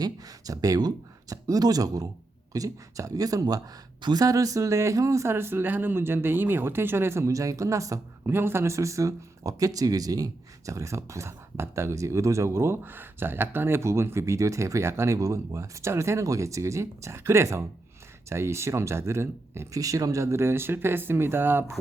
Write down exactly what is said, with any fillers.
네? 자, 매우 자, 의도적으로. 그지? 자, 여기서는 뭐야? 부사를 쓸래, 형용사를 쓸래 하는 문제인데 이미 어텐션에서 문장이 끝났어. 그럼 형용사는 쓸 수 없겠지, 그지? 자, 그래서 부사 맞다, 그지? 의도적으로 자, 약간의 부분, 그 비디오 테이프의 약간의 부분 뭐야? 숫자를 세는 거겠지, 그지? 자, 그래서 자, 이 실험자들은 네, 픽 실험자들은 실패했습니다.